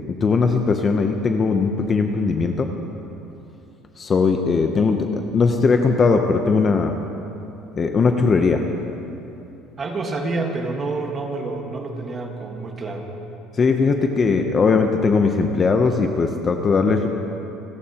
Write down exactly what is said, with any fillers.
tuve una situación ahí, tengo un pequeño emprendimiento. Soy, eh, tengo, no sé si te había contado, pero tengo una, eh, una churrería. Algo sabía, pero no, no, me lo, no lo tenía como muy claro. Sí, fíjate que obviamente tengo mis empleados y pues trato de darles